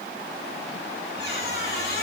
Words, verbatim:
(no speech)